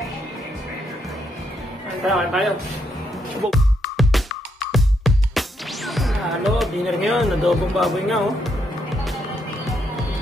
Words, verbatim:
Tayo, tayo. Ano, dinner ngayon, adobong baboy nga oh.